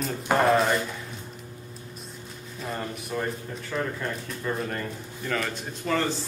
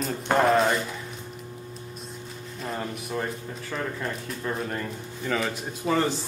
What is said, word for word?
in the bag. Um, so I, I try to kind of keep everything, you know, it's, it's one of those